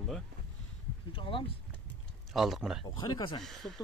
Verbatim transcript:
Şuncha olamiz. Aldık buni. Qani qasan?